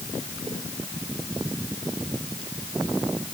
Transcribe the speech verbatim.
(no speech)